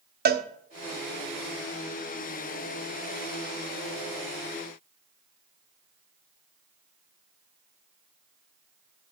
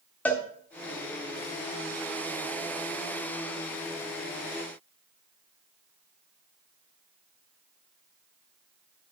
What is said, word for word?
(no speech)